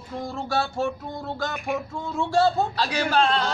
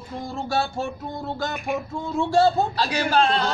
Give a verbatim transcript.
Ruga potu, ruga potu, ruga potu. Agema.